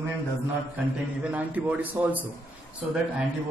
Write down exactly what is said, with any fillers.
does not contain even antibodies also. So that antibody